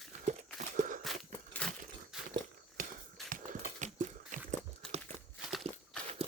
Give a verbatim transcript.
(no speech)